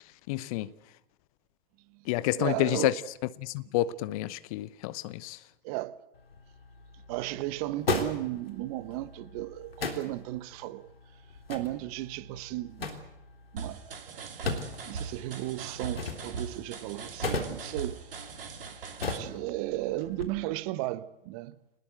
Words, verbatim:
Enfim. E a questão é, da inteligência eu... artificial influencia um pouco também, acho que, em relação a isso. É. Eu acho que eles também estão no momento, de, complementando o que você falou, no momento de, tipo assim, uma, não sei se é revolução, talvez seja a palavra, não sei, é, do mercado de trabalho, né?